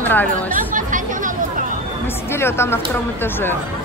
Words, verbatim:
Нравилось. Мы сидели вот там на втором этаже.